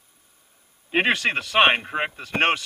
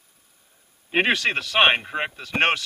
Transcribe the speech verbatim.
You do see the sign, correct? This no